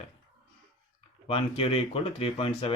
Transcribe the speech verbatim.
one curie equal to three point seven